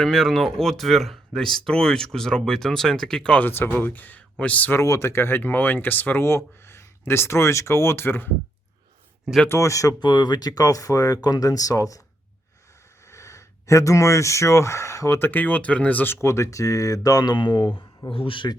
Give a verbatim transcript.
Примірно отвір десь троєчку зробити. Ну, це він такий кажеться великий. Ось сверло таке, геть маленьке сверло. Десь троєчка отвір. Для того, щоб витікав конденсат. Я думаю, що отакий отвір не зашкодить даному глушителю.